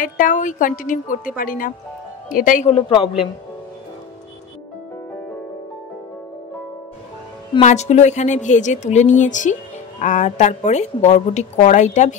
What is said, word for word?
এটাও কন্টিনিউ করতে পারি না, এটাই হলো প্রবলেম। মাছগুলো এখানে ভেজে তুলে নিয়েছি আর তারপরে বরবটি কড়াইটা